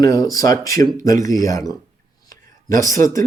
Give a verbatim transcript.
സാക്ഷ്യം നൽകുകയാണ്. നസ്രത്തിൽ